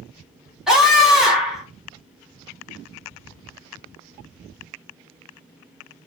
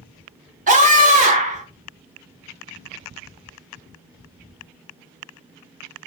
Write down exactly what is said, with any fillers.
(no speech)